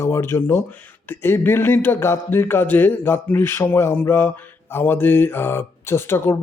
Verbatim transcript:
দেওয়ার জন্য। তো এই বিল্ডিংটা গাঁথনির কাজে গাঁথনির সময় আমরা আমাদের চেষ্টা করব